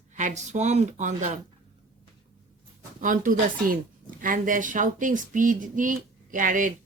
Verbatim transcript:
had swarmed on the onto the scene, and their shouting speedily carried